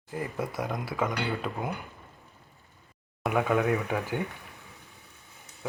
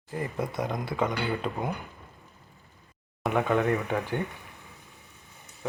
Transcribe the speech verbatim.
இப்போ திறந்து கலரி விட்டுப்போம். நல்லா கலரி விட்டாச்சு.